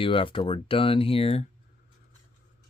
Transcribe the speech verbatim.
After we're done here.